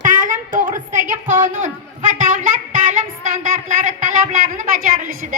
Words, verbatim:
ta'lim to'g'risidagi qonun va davlat ta'lim standartlari talablarini bajarilishida